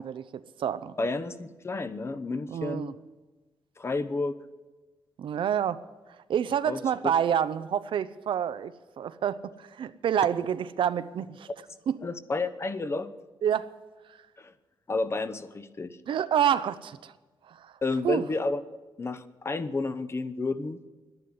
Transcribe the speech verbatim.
würde ich jetzt sagen. Bayern ist nicht klein, ne? München, mm. Freiburg. Ja, ja. Ich sage jetzt mal Bayern. Hoffe, ich, ich beleidige dich damit nicht. Das Bayern eingeloggt? Ja. Aber Bayern ist auch richtig. Ah, oh, Gott sei Dank. Ähm, wenn wir aber nach Einwohnern gehen würden,